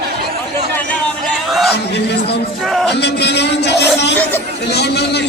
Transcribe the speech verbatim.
అన్నం